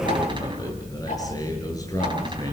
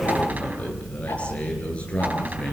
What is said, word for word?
As I say, those drums may